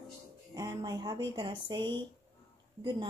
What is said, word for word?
And my hubby gonna say good night.